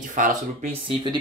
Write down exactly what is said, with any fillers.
que fala sobre o princípio de